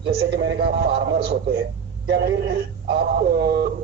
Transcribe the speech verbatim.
जैसे कि मैंने कहा फार्मर्स होते हैं, या फिर आप